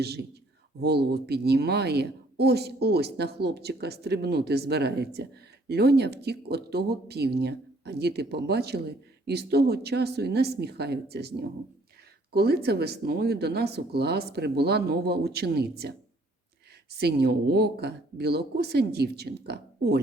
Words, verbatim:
лежить. Голову піднімає, ось-ось на хлопчика стрибнути збирається. Льоня втік від того півня, а діти побачили і з того часу й насміхаються з нього. Коли це весною до нас у клас прибула нова учениця. Синьоока, білокоса дівчинка Оля.